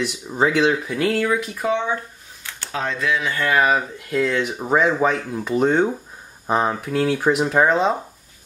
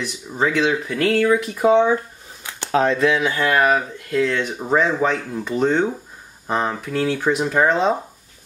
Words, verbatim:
his regular Panini rookie card. I then have his red, white, and blue um, Panini Prism Parallel.